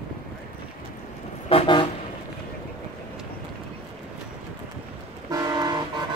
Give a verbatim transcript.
(no speech)